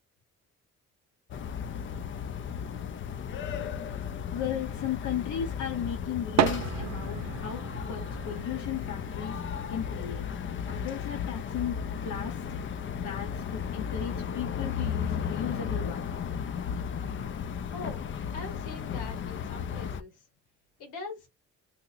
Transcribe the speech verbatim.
Well, some countries are making rules about how pol- pollution factories can create. Others are taxing plastic bags to encourage people to use reusable ones. Oh, I've seen that in some places. It does